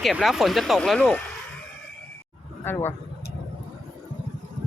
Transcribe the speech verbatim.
เก็บแล้วฝนจะตกแล้วลูกอะไรวะ